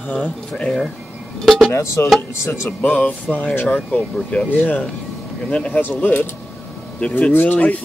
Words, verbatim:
Huh? For air. And that's so that it sits above fire. Charcoal briquettes. Yeah. And then it has a lid that fits really tightly.